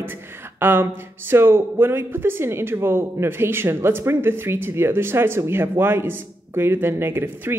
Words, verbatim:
Um, so when we put this in interval notation, let's bring the three to the other side. So we have y is greater than negative three.